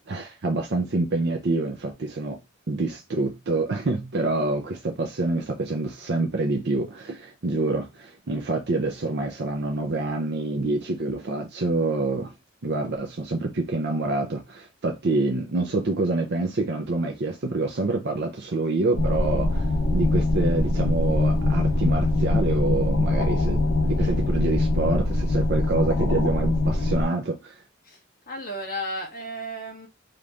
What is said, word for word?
Abbastanza impegnativo, infatti sono distrutto, però questa passione mi sta piacendo sempre di più, giuro. Infatti adesso ormai saranno nove anni, dieci che lo faccio, guarda, sono sempre più che innamorato. Infatti non so tu cosa ne pensi, che non te l'ho mai chiesto, perché ho sempre parlato solo io, però di queste, diciamo, arti marziali o magari se- di queste tipologie di sport, se c'è qualcosa che ti abbia mai appassionato. Allora, ehm,